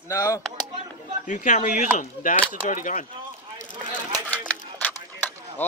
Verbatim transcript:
No. You can't reuse them. The acid's already gone.